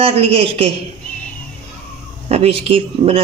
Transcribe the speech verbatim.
कर लिए इसके, अब इसकी बना